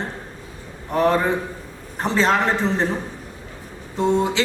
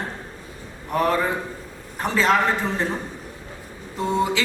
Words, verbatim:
और हम बिहार में थे उन दिनों, तो